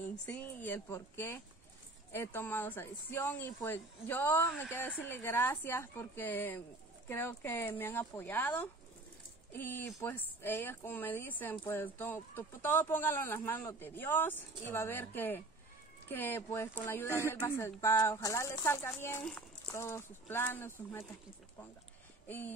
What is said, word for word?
sí y el por qué he tomado esa decisión. Y pues yo me quiero decirle gracias porque creo que me han apoyado. Y pues ellas, como me dicen, pues todo, todo póngalo en las manos de Dios y va a ver que, que pues con la ayuda de Él va a ser, va, ojalá le salga bien todos sus planes, sus metas que se pongan. Y